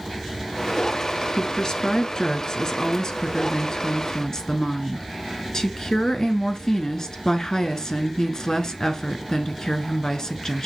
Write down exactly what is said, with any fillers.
To prescribe drugs is always quicker than to influence the mind. To cure a morphinist by hyoscine needs less effort than to cure him by suggestion.